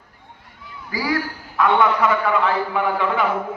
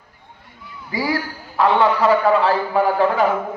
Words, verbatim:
দ্বীপ আল্লাহ ছাড়া কারো আইন মানা যাবে না।